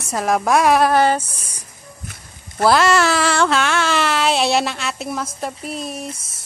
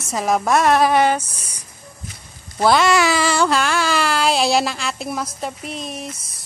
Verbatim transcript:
Sa labas. Wow! Hi! Ayan ang ating masterpiece.